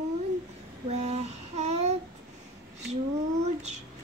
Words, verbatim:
واحد جوج